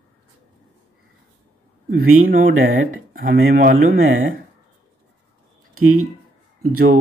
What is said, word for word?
we know that हमें मालूम है कि जो